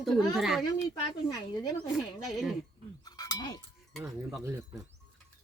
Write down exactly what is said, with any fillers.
ตูนขนาดยังมีปลาตัวใหญ่เดี๋ยวนี้มันก็แห้งได้เลยนี่ใช่อ่ายังบักเลือกนะ